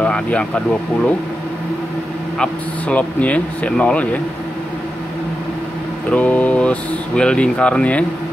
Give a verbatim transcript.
di angka dua puluh, up slope-nya nol ya. Terus welding car-nya